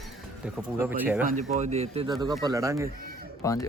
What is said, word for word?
ਦੇਖੋ ਪੂਰਾ ਪਿੱਛੇ ਹੈਗਾ। ਪੰਜ ਪੌਜ ਦੇ ਦਿੱਤੇ, ਜਦੋਂ ਆਪਾਂ ਲੜਾਂਗੇ ਪੰਜ